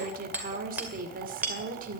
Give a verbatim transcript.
Powers of Avis, Scarlet